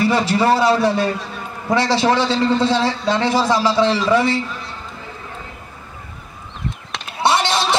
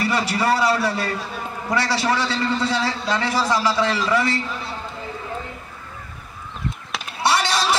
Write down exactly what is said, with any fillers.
Zero झिरोवर out झाले. पुन्हा एकदा शेवटचा तीन बिंदू ज्ञानेश्वर सामना करेल. रवी